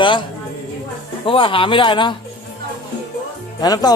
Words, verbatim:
เพราะว่าหาไม่ได้นะแต่น้ำเต้า